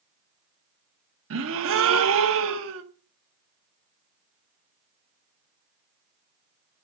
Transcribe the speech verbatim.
(no speech)